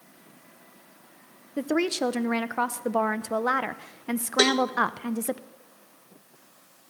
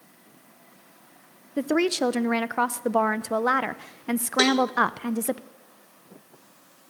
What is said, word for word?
The three children ran across the barn to a ladder and scrambled up and disappeared.